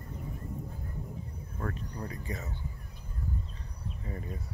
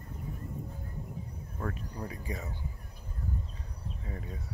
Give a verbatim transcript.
Where'd, where'd it go? There it is.